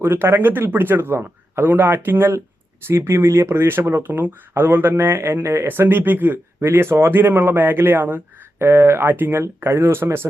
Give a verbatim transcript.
ഒരു തരംഗത്തിൽ പിടിച്ചെടുത്തതാണ്. അതുകൊണ്ട് ആറ്റിങ്ങൽ സി പി എം വലിയ പ്രതീക്ഷ പുലർത്തുന്നു. അതുപോലെ തന്നെ എൻ എസ് എൻ ഡി പിക്ക് വലിയ സ്വാധീനമുള്ള മേഖലയാണ് ആറ്റിങ്ങൽ. കഴിഞ്ഞ ദിവസം എസ്